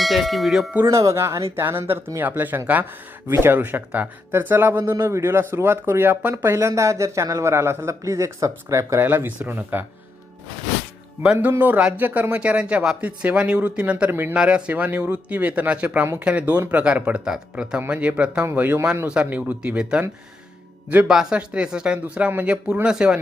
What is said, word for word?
याची व्हिडिओ पूर्ण बघा आणि त्यानंतर तुम्ही आपल्या शंका विचारू शकता। तर चला बंधूंनो, व्हिडिओला सुरुवात करूया। पण पहिल्यांदा जर चॅनलवर आला असेल तर प्लीज एक सबस्क्राईब करायला विसरू नका। बंधूंनो, राज्य कर्मचाऱ्यांच्या बाबतीत सेवानिवृत्तीनंतर मिळणाऱ्या सेवानिवृत्ती वेतनाचे प्रामुख्याने दोन प्रकार पडतात। प्रथम म्हणजे प्रथम वयोमानानुसार निवृत्ती वेतन जे बासष्ट त्रेसष्ट आणि दुसरा म्हणजे पूर्ण सेवा